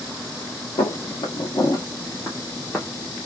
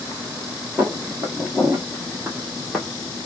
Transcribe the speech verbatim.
(no speech)